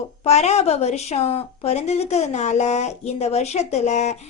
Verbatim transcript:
பராப வருஷம் பிறந்ததுக்கிறதுனால இந்த வருஷத்துல